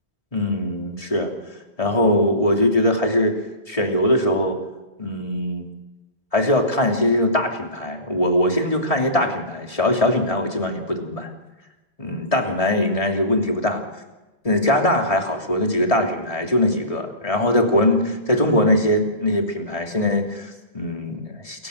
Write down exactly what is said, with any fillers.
嗯，是。然后我就觉得还是选油的时候，嗯，还是要看一些这种大品牌。我我现在就看一些大品牌，小小品牌我基本上也不怎么买。嗯，大品牌应该是问题不大。嗯，加拿大还好说，那几个大品牌就那几个。然后在国在中国那些那些品牌，现在嗯